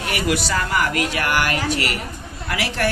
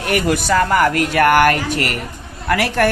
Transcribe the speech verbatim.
એ ગુસ્સામાં આવી જાય છે અને કહે